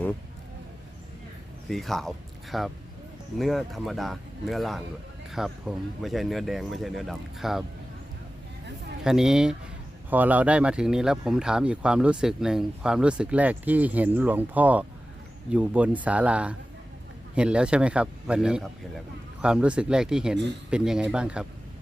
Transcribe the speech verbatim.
สีขาวครับเนื้อธรรมดาเนื้อล่างเลยครับผมไม่ใช่เนื้อแดงไม่ใช่เนื้อดำครับแค่นี้พอเราได้มาถึงนี้แล้วผมถามอีกความรู้สึกหนึ่งความรู้สึกแรกที่เห็นหลวงพ่ออยู่บนศาลาเห็นแล้วใช่ไหมครับวันนี้ครับเห็นแล้วความรู้สึกแรกที่เห็นเป็นยังไงบ้างครับ